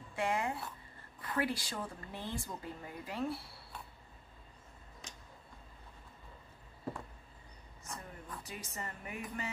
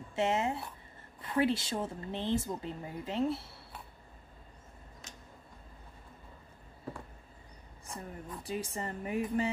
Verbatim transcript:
there. Pretty sure the knees will be moving. So we'll do some movement.